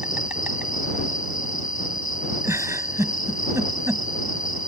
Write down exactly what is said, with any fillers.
(no speech)